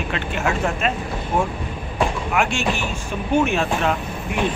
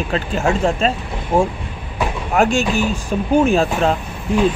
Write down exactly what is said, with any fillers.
cut के हट जाता है और आगे की संपूर्ण यात्रा भी